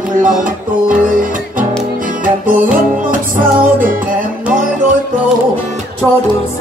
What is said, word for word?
lòng tôi. Em tôi ước mong sao được em nói đôi câu cho đường